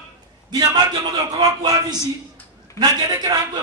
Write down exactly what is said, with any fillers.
ginya mangio magyo kwa ku avisi na ngedekera